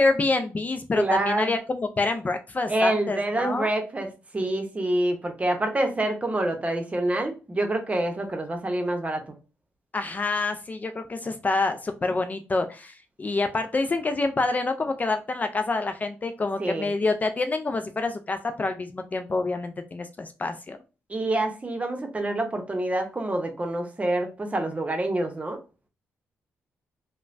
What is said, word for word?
Airbnbs, pero también Claro. había como bed and breakfast El antes, bed and ¿no? breakfast, sí, sí, porque aparte de ser como lo tradicional, yo creo que es lo que nos va a salir más barato. Ajá, sí, yo creo que eso está súper bonito. Y aparte dicen que es bien padre, ¿no? Como quedarte en la casa de la gente y como que Sí. medio te atienden como si fuera su casa, pero al mismo tiempo obviamente tienes tu espacio. Y así vamos a tener la oportunidad como de conocer, pues, a los lugareños, ¿no?